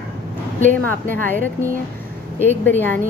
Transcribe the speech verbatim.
Flame आपने high रखनी है। एक बिरयानी